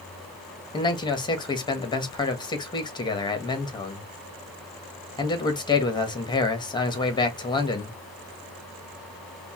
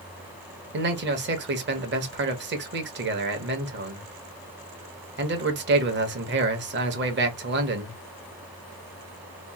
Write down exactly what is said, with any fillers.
In nineteen oh six, we spent the best part of six weeks together at Mentone. And Edward stayed with us in Paris, on his way back to London.